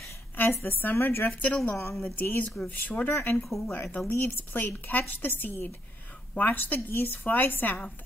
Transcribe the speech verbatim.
As the summer drifted along, the days grew shorter and cooler. The leaves played catch the seed. Watch the geese fly south